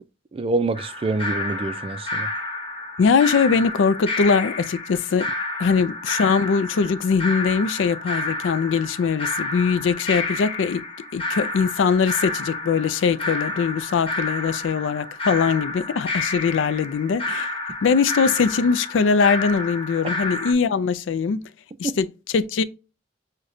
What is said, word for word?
e, olmak istiyorum gibi mi diyorsun aslında? Yani şöyle beni korkuttular açıkçası. Hani şu an bu çocuk zihnindeymiş ya, yapay zekanın gelişme evresi. Büyüyecek, şey yapacak ve kö- insanları seçecek, böyle şey köle, duygusal köle ya da şey olarak falan gibi aşırı ilerlediğinde. Ben işte o seçilmiş kölelerden olayım diyorum. Hani iyi anlaşayım. İşte